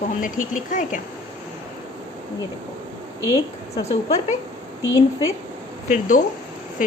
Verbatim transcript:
तो हमने ठीक लिखा है क्या? ये देखो, एक सबसे ऊपर पे, तीन फिर फिर दो